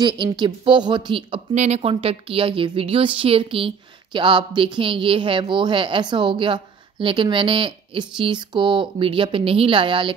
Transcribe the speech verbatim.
इनके बहुत ही अपने ने कांटेक्ट किया, ये वीडियोस शेयर की कि आप देखें ये है वो है ऐसा हो गया, लेकिन मैंने इस चीज़ को मीडिया पे नहीं लाया।